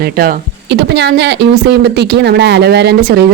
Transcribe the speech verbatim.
കേട്ടോ. ഇതിപ്പോൾ ഞാൻ യൂസ് ചെയ്യുമ്പോഴത്തേക്ക് നമ്മുടെ ആലോവേരൻ്റെ ചെറിയ